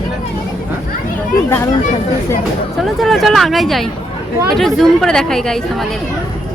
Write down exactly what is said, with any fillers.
কি দারুণ সাজিয়েছে। চলো চলো চলো আগাই যাই, একটু জুম করে দেখাই গাইস আমাদের।